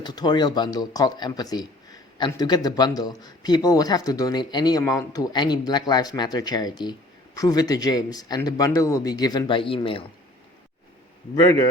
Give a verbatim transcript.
tutorial bundle called Empathy, and to get the bundle, people would have to donate any amount to any Black Lives Matter charity, prove it to James, and the bundle will be given by email. Burger.